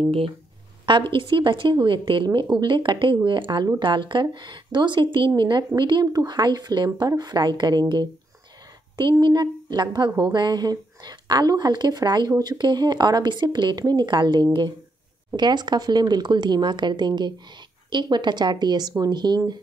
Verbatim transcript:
देंगे। अब इसी बचे हुए तेल में उबले कटे हुए आलू डालकर दो से तीन minute medium to high flame पर फ्राई करेंगे। तीन मिनट लगभग हो गए हैं। आलू हल्के फ्राई हो चुके हैं और अब इसे प्लेट में निकाल लेंगे। गैस का फ्लेम बिल्कुल धीमा कर देंगे। एक बटा चार टी स्पून हींग,